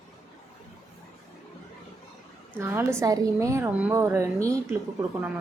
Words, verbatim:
நாலு சாரியுமே ரொம்ப ஒரு நீட் லுக்கு கொடுக்கும் நம்ம